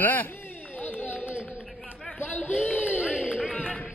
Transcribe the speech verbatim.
Né?